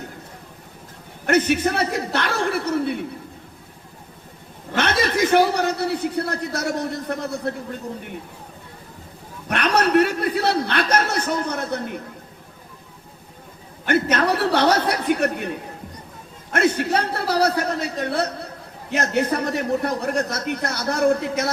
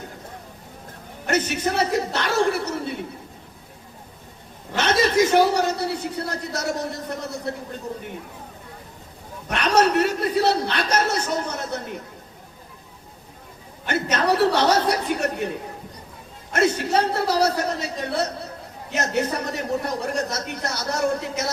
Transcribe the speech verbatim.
आणि शिक्षणाची दारं उघडी करून दिली. राजर्षी शाहू महाराजांनी शिक्षणाची दारं बहुजन समाजासाठी उघडी करून दिली. ब्राह्मण ब्युरोक्रेसीला नाकारलं शाहू महाराजांनी आणि त्यामधून बाबासाहेब शिकत गेले. आणि शिकल्यानंतर बाबासाहेबांना कळलं या देशामध्ये मोठा वर्ग जातीच्या आधारावरती त्याला